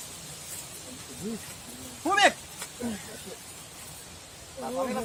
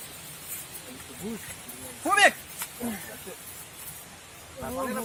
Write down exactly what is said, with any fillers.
Move it!